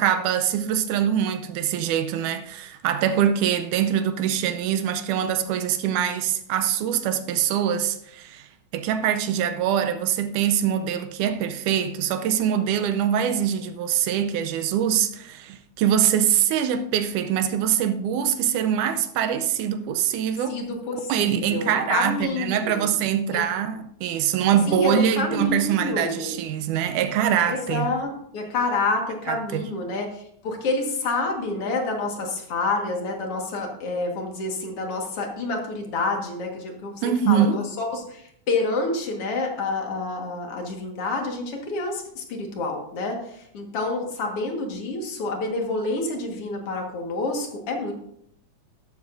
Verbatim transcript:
acaba se frustrando muito desse jeito, né? Até porque dentro do cristianismo, acho que é uma das coisas que mais assusta as pessoas é que a partir de agora você tem esse modelo que é perfeito, só que esse modelo ele não vai exigir de você, que é Jesus, que você seja perfeito, mas que você busque ser o mais parecido possível Sido com ele em possível. caráter, né? Não é para Amém. você entrar isso numa Sim, é bolha o e ter uma caminho. personalidade X, né? É caráter. Exato, é caráter, Caráter. caminho, né? Porque ele sabe, né, das nossas falhas, né, da nossa, é, vamos dizer assim, da nossa imaturidade, né, que a gente- que eu sempre falo, Uhum. nós somos perante, né, a, a, a divindade, a gente é criança espiritual, né? Então, sabendo disso, a benevolência divina para conosco é muito